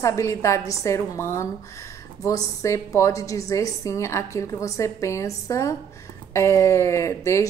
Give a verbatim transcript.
responsabilidade de ser humano, você pode dizer sim aquilo que você pensa, é, desde